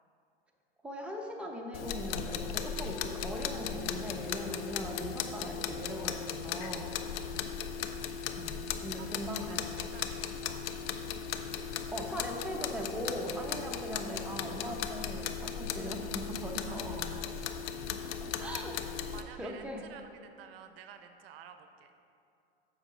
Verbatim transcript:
거의 한 시간 이내로 그냥 이렇게 조금 이렇게 거리는 되는데 왜냐면 우리나라 눈썹가가 이렇게 내려가면서 음, 금방 갈 수 있어. 어, 차 렌트해도 되고 아니면 그냥 내가 엄마한테 사진 빌려주면서 만약에 그렇게 렌트를 하게 된다면 내가 렌트 알아볼게.